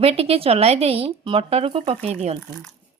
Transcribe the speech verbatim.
ଏବେ ଟିକେ ଚलाई ଦେଇ ମଟରକୁ ପକାଇ ଦିଅନ୍ତୁ।